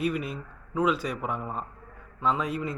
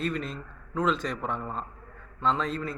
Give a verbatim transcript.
Evening noodles செய்ய போகிறாங்களாம். நான் தான் ஈவினிங்